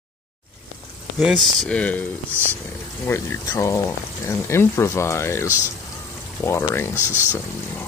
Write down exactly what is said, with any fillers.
This is what you call an improvised watering system.